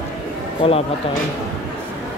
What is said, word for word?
Kalapataan.